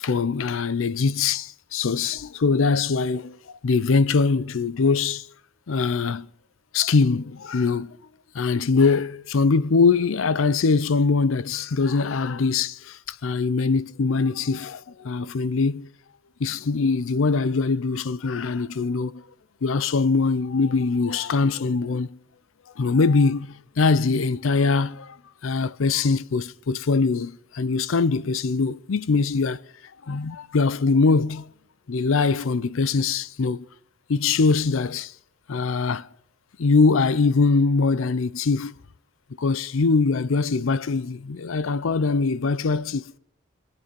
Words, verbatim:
from um legit source. So that's why they venture into those um scheme, you know. And you know, some people, I can say someone that doesn't have this um humanity humanity um friendly is is the one that usually do something of that nature, you know. You have someone, maybe you scam someone, you know, maybe that's the entire um person's port portfolio, and you scam the person, you know, which means you are you have removed the lie from the person's, you know. It shows that um you are even more than a thief, because you you are just a virtual, I can call them a virtual thief.